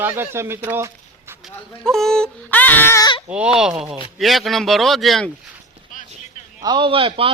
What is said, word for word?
સ્વાગત છે મિત્રો. ઓહો એક નંબર હો ગેંગ. આવો ભાઈ.